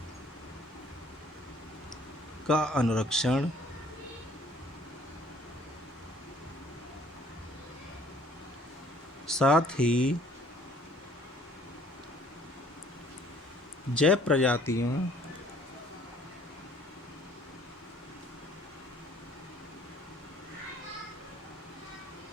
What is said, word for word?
का अनुरक्षण साथ ही जैव प्रजातियों